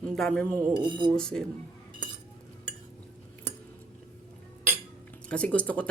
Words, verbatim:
Ang dami mong uubusin. Kasi gusto ko